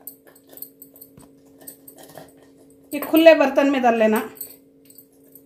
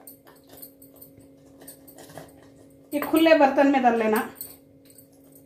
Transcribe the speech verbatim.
ये खुले बर्तन में डाल लेना।